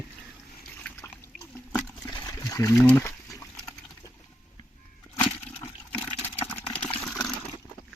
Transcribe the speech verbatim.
ചെമ്മീൻ